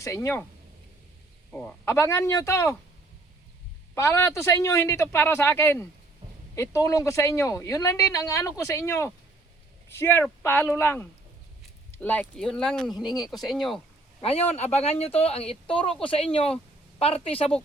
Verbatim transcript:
sa inyo. O, abangan nyo to. Para to sa inyo, hindi to para sa akin. Itulong ko sa inyo. Yun lang din ang ano ko sa inyo. Share, follow lang. Like, yun lang hiningi ko sa inyo. Ngayon, abangan nyo to. Ang ituro ko sa inyo, parte sa book.